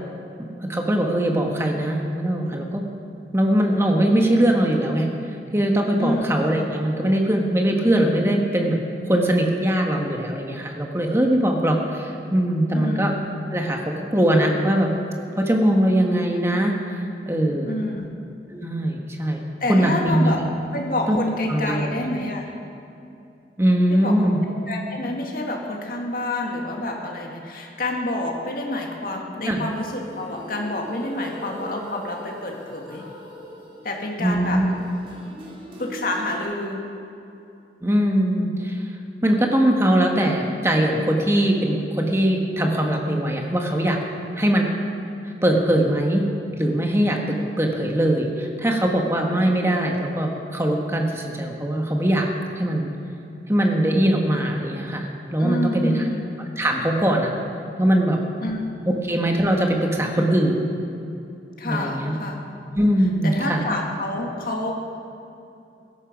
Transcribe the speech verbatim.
เขาก็เลยบอก "เออ อย่าบอกใครนะ" ไม่ต้องบอกใคร เราก็ เรามัน เราไม่ ไม่ใช่เรื่องเราอยู่แล้วไง ที่จะต้องไปบอกเขา อะไรอย่างเงี้ย มันก็ไม่ได้เพื่อน ไม่ได้เพื่อน หรือไม่ได้เป็นแบบคนสนิทญาติเราอยู่แล้ว อย่างเงี้ยค่ะ เราก็เลย เออ ไม่บอกหรอก อืม แต่มันก็ นั่นแหละค่ะ เขาก็กลัวนะว่าแบบ เขาจะมองเรายังไงนะ เออ อืม ใช่ ใช่ แต่ถคุณน่้ะาเรมีาแบบไปบอกต้องคนไกล ๆ ได้ไหมอะ? อืไปบอกคนไกม ล ๆ ได้ไหม? ไม่ใช่แบบคนข้างบ้าน หรือว่าแบบอะไรเงี้ย การบอกไม่ได้หมายความ ในค่คะ วามรู้สึกเราอะ การบอกไม่ได้หมายความว่าเอาความลับไปเปิดเผย แต่เป็นอืการแบบ ม ปรึกษาหารือ อืม มันก็ต้องเอาแล้วแต่ใจของคนที่เป็น คนที่ทำความลับนี้ไว้อะว่า เขาอยากให้มันเปิดเผยไหม หรือไม่ให้อยากเปิด เปิดเผยเลย ถ้าเขาบอกว่า "ไม่ ไม่ได้" เราก็เคารพการตัดสินใจของเขาว่า เขาไม่อยากให้มัน ให้มันได้ยินออกมา อย่างเงี้ยค่ะ เราอืว่ามันต้องเป็นในทางที่ดีม กว่า ถามเขาก่อนอะว่า มันแบบอืม โอเคไหม ถ้าเราจะไปปรึกษาคนอื่น คอะ่ะ ไรอย่างเงี้ย ค่ะ อืม แต่ถ้าค่ะ ถามเขา เขา